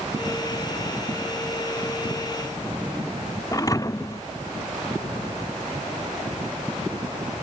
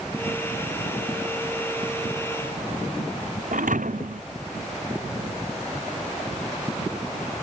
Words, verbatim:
(no speech)